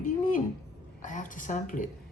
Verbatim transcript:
What do you mean? I have to sample it.